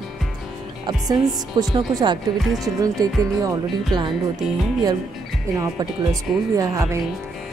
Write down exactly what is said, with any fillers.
अब सिंस कुछ ना कुछ एक्टिविटीज़ चिल्ड्रंस डे के लिए ऑलरेडी प्लान्ड होती हैं, we are in our particular school we are having